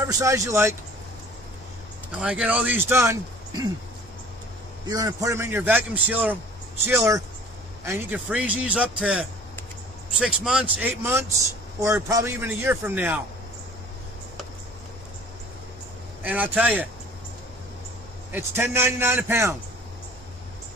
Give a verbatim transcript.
whatever size you like. And when I get all these done, you're going to put them in your vacuum sealer, sealer, and you can freeze these up to six months, eight months, or probably even a year from now. And I'll tell you, it's ten ninety-nine a pound.